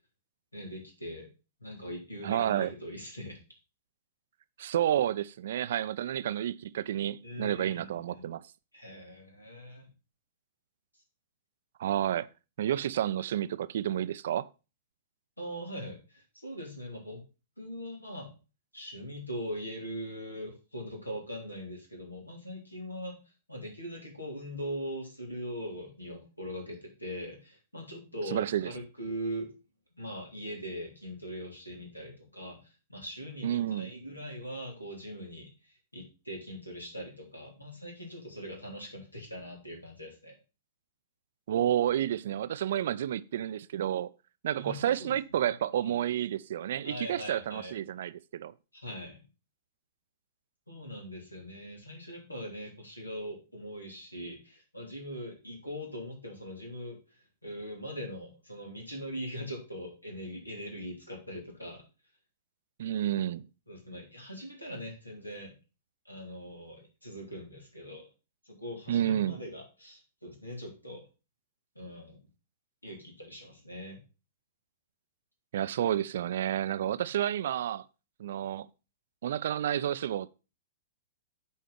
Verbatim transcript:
ね、できて、なんか有利が見はい。えるといいですね。そうですね。はい。また何かのいいきっかけうになればいいなとは思ってん。ます。へえ。はい。ヨシさんの趣味とか聞いてもいいですか？ああ、はい。そうですね。まあ僕はまあ、趣味と言えるほどかわかんないんですけども、まあ最近は、まあできるだけこう運動をするようには心がけてて、まあちょっ素晴らしいです。と軽く、まあ家で筋トレをしてみたりとか、まあ週にう2ん。回ぐらいはこうジムに行って筋トレしたりとか、まあ最近ちょっとそれが楽しくなってきたなっていう感じですね。おー、いいですね。私も今ジム行ってるんですけど、なんかこうああ、最初の一そうなんですね。歩がやっぱ重いですよね。行き出したらはいはいはい。楽しいじゃないですけど。はい。そうなんですよね。最初やっぱね、腰が重いし、まあ、ジム行こうと思っても、そのジムうーまでのその道のりがちょっとエネルギー、エネルギー使ったりとか、うん。そうですね。まあ、始めたらね、全然、あのー続くんですけど、そこをう始めるまでん。が、そうですね、ちょっと、うん、勇気いったりしますね。いや、そうですよね。なんか私は今、その、お腹の内臓脂肪